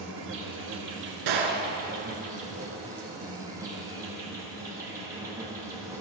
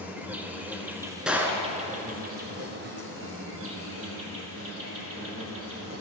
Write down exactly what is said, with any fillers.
(no speech)